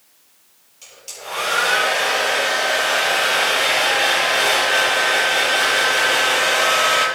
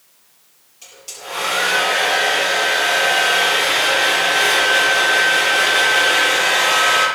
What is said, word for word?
(no speech)